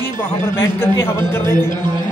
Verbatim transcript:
वहाँ पर बैठ करके हवन कर रहे थे।